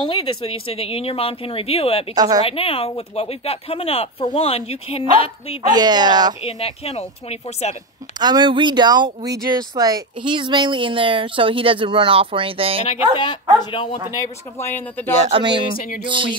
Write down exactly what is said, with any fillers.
I'll leave this with you so that you and your mom can review it, because okay. right now, with what we've got coming up, for one, you cannot leave that yeah. dog in that kennel twenty-four seven. I mean, we don't. We just, like, he's mainly in there so he doesn't run off or anything. And I get that, because you don't want the neighbors complaining that the dogs yeah, I are mean, loose and you're doing what you